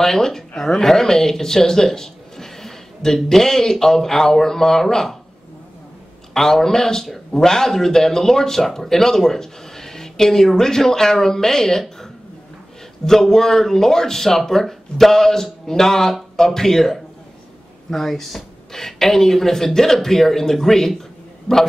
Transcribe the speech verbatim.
language, Aramaic, it says this: the day of our Mara, our master, rather than the Lord's Supper. In other words, in the original Aramaic, the word Lord's Supper does not appear. Nice. And even if it did appear in the Greek,